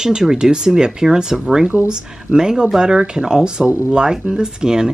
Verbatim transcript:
In addition to reducing the appearance of wrinkles, mango butter can also lighten the skin